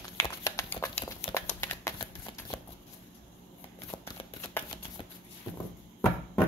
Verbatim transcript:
(no speech)